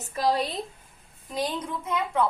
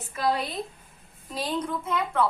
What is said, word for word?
इसका वही main group है प्रॉपर